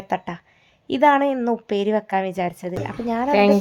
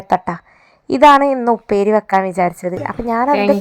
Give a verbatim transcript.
തട്ട. ഇതാണ് ഇന്ന് ഉപ്പേരി വെക്കാൻ വിചാരിച്ചത്. അപ്പം ഞാൻ